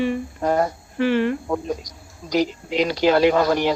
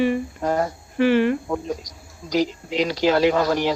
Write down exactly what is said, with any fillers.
हम्म दिन की आलिमा बनी है